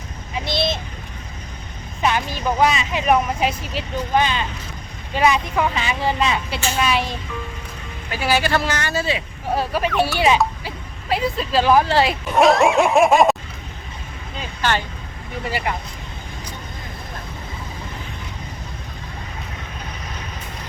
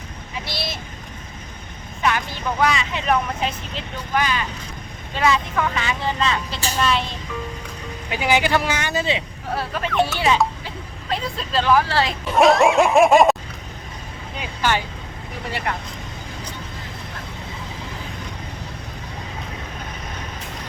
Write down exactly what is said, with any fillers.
อันนี้สามีบอกว่าให้ลองมาใช้ชีวิตดูว่าเวลาที่เขาหาเงินน่ะเป็นยังไงเป็นยังไงก็ทำงานนะดิเออก็เป็นอย่างนี้แหละไม่รู้สึกเดือดร้อนเลยนี่ถ่ายดูบรรยากาศ